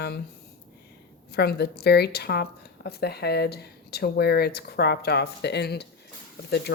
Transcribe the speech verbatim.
um, from the very top of the head to where it's cropped off, the end of the